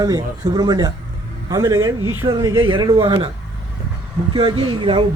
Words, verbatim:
ಸ್ವಾಮಿ ಸುಬ್ರಹ್ಮಣ್ಯ. ಆಮೇಲೆ ಈಶ್ವರನಿಗೆ ಎರಡು ವಾಹನ, ಮುಖ್ಯವಾಗಿ ಈಗ ನಾವು